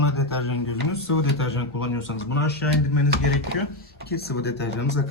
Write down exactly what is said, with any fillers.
deterjan gözünüz. Sıvı deterjan kullanıyorsanız bunu aşağı indirmeniz gerekiyor ki sıvı deterjanınız